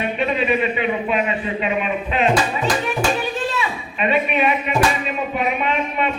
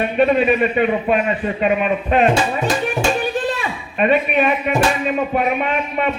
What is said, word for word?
ಸಂಘದ ರೂಪಾಯನ್ನ ಸ್ವೀಕಾರ ಮಾಡುತ್ತ. ಅದಕ್ಕೆ ಯಾಕಂದ್ರೆ ನಿಮ್ಮ ಪರಮಾತ್ಮ